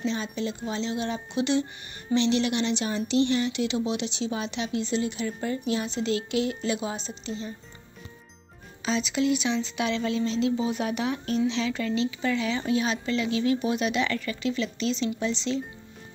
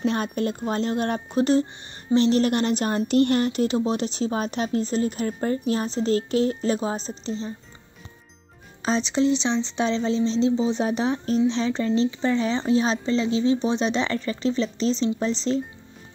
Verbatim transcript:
अपने हाथ पे लगवा लें। अगर आप खुद मेहंदी लगाना जानती हैं तो ये तो बहुत अच्छी बात है, आप इजीली घर पर यहाँ से देख के लगवा सकती हैं। आजकल ये चांद सितारे वाली मेहंदी बहुत ज़्यादा इन है, ट्रेंडिंग पर है और ये हाथ पर लगी हुई बहुत ज़्यादा अट्रैक्टिव लगती है सिंपल से।